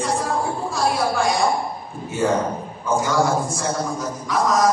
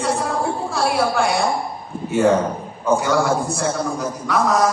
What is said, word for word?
Saya cuma bingung kali ya Pak ya. Iya. Oke lah, habis itu saya akan mengganti nama.